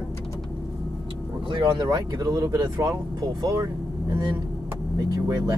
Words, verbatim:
We're clear on the right. Give it a little bit of throttle, pull forward, and then make your way left.